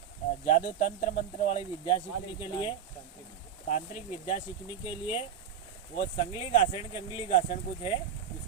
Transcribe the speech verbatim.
जादू तंत्र मंत्र वाली विद्या सीखने के लिए, तांत्रिक विद्या सीखने के लिए वो संगली घासन के अंगली घासन कुछ है